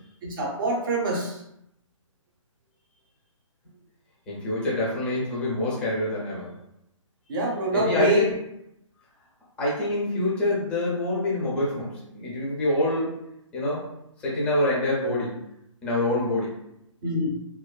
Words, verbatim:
It's apart from us. In future, definitely it will be more scarier than ever. Yeah, Maybe I think probably. I think in future there won't be any mobile phones. It will be all you know set in our entire body, in our own body.